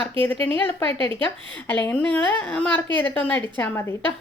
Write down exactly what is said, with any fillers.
Mark ചെയ്തിട്ടുണ്ടെങ്കിൽ എളുപ്പമായിട്ട് അടിക്കാം, അല്ലെങ്കിൽ നിങ്ങൾ മാർക്ക് ചെയ്തിട്ടൊന്ന് അടിച്ചാൽ മതി കേട്ടോ.